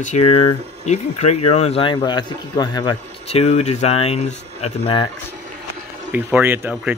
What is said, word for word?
Here, you can create your own design, but I think you're gonna have like two designs at the max before you have to upgrade